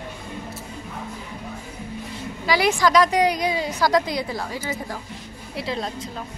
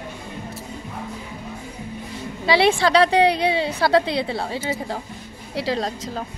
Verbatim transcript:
তাহলে সাদাতে সাদাতে যেতে লাও, এটা রেখে দাও, এটা লাগছিল।